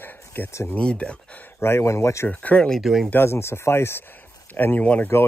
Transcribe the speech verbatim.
get to need them, right? When what you're currently doing doesn't suffice and you want to go